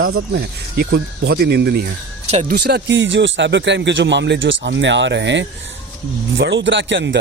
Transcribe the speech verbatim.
हिरासत में है, ये खुद बहुत ही निंदनीय है। अच्छा, दूसरा कि जो साइबर क्राइम के जो मामले जो सामने आ रहे हैं वडोदरा के अंदर